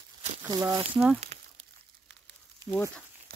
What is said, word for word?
Классно. Вот.